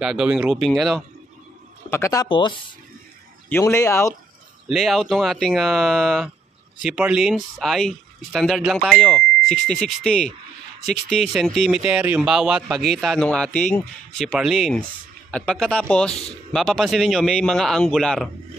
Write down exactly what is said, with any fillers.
gagawing roofing ano. Pagkatapos, yung layout, layout ng ating uh, zipper lens ay standard lang tayo, sixty sixty. sixty centimeter yung bawat pagitan ng ating zipper lens. At pagkatapos, mapapansin niyo may mga angular.